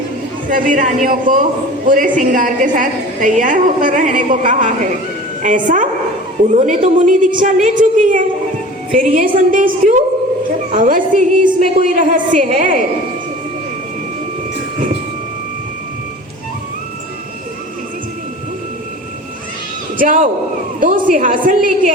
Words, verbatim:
सभी रानियों को पूरे श्रृंगार के साथ तैयार होकर रहने को कहा है। ऐसा? उन्होंने तो मुनि दीक्षा ले चुकी है, फिर ये संदेश क्यों? अवश्य ही इसमें कोई रहस्य है। जाओ, दो सिंहासन लेके